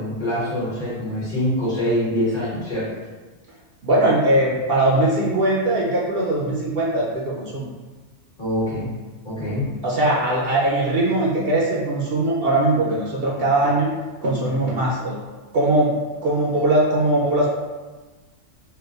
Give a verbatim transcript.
en un plazo, no sé, como de cinco, seis, diez años, ¿cierto? Bueno, eh, para dos mil cincuenta hay cálculos de dos mil cincuenta de tu consumo. Ok, ok. O sea, al, al, en el ritmo en que crece el consumo ahora mismo, porque nosotros cada año consumimos más. Como, como, pobla, como población